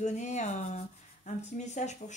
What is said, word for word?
donner un, un petit message pour